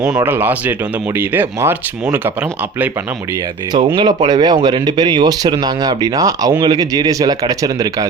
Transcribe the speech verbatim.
மூணோட last date வந்து முடியுது. March மூணுக்கு அப்புறம் அப்ளை பண்ண முடியாது. ஸோ உங்களை போலவே அவங்க ரெண்டு பேரும் யோசிச்சிருந்தாங்க அப்படின்னா அவங்களுக்கு ஜிடிஎஸ் வேலை கிடைச்சிருந்திருக்காது.